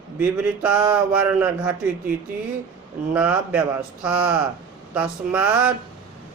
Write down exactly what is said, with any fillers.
विवृता वर्ण घटित ना व्यवस्था तस्मात्